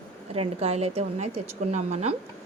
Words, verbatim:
రెండు కాయలు అయితే ఉన్నాయి, తెచ్చుకున్నాం మనం.